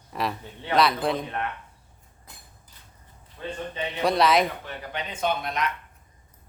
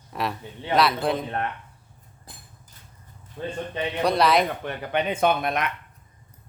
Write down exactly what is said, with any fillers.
อ่าร้านเพิ่นคนหลายเปิดกันไปในซองนั่นละ